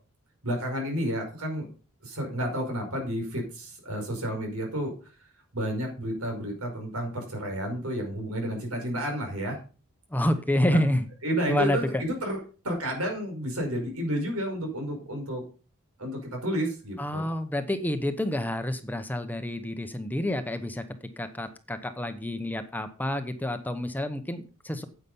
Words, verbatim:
Belakangan ini ya, aku kan se nggak tahu kenapa di feeds, eee, sosial media tuh banyak berita-berita tentang perceraian tuh yang hubungannya dengan cinta-cintaan lah ya. Oke, Nah, i nah itu gimana itu tuh, Kak? itu ter terkadang bisa jadi ide juga untuk untuk untuk untuk kita tulis gitu. Oh, berarti ide itu nggak harus berasal dari diri sendiri ya, Kak, ya? Bisa ketika kat Kakak lagi ngelihat apa gitu atau misalnya mungkin sesuk